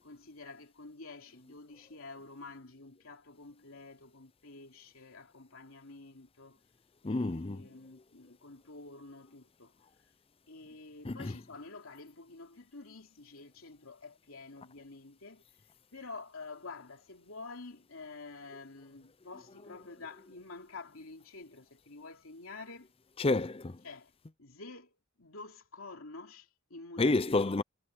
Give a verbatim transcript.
considera che con dieci dodici euro mangi un piatto completo con pesce, accompagnamento, mm. eh, contorno, tutto. E poi ci sono i locali un pochino più turistici, il centro è pieno ovviamente, però eh, guarda, se vuoi ehm, posti proprio da immancabili in centro, se te li vuoi segnare, certo, c'è Ze dos Cornos in Io sto